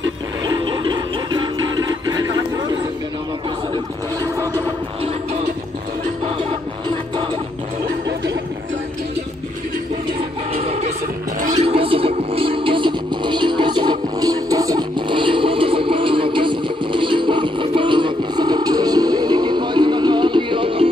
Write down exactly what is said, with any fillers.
(no speech)